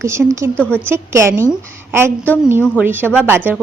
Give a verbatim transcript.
Location কিন্তু হচ্ছে ক্যানিং, একদম নিউ হরিসভা বাজার।